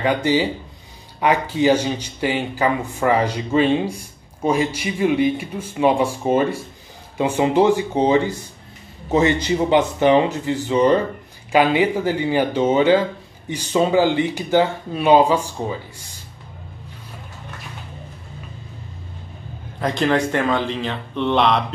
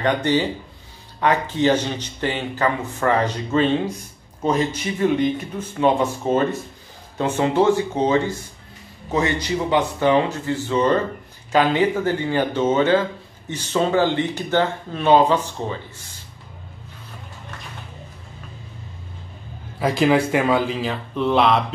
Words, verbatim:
H D. Aqui a gente tem Camouflage Greens, corretivo líquidos, novas cores. Então são doze cores, corretivo bastão, divisor, caneta delineadora e sombra líquida, novas cores. Aqui nós temos a linha Lab.